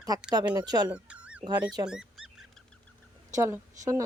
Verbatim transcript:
থাকতে হবে না, চলো ঘরে চলো, চলো শোনো।